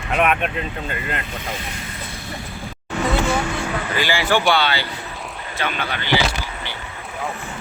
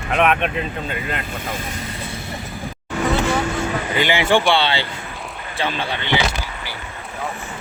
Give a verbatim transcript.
હાલો આગળ જઈને તમને રિલાયન્સ બતાવું. રિલાયન્સ હો ભાઈ, જામનગર રિલાયન્સ.